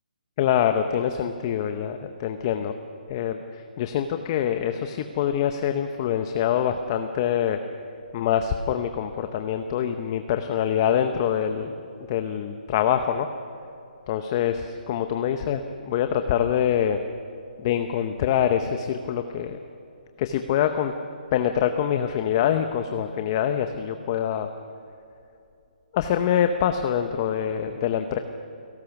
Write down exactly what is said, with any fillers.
Claro, tiene sentido, ya te entiendo. Eh, yo siento que eso sí podría ser influenciado bastante más por mi comportamiento y mi personalidad dentro del, del trabajo, ¿no? Entonces, como tú me dices, voy a tratar de, de encontrar ese círculo que, que sí pueda con- penetrar con mis afinidades y con sus afinidades y así yo pueda hacerme paso dentro de, de la empresa.